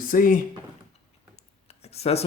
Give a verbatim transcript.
see accessory